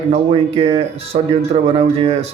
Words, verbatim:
નવું કે ષડયંત્ર બનાવ્યું છે